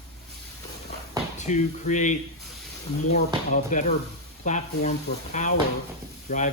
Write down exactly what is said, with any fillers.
to create more a better platform for power drive